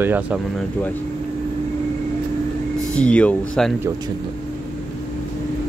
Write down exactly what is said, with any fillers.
Ya sama na jual. Siêu san九千的。